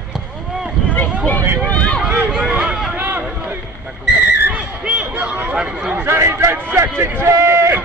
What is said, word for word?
Section